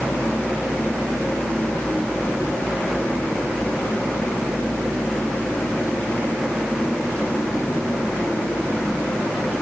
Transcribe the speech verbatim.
(no speech)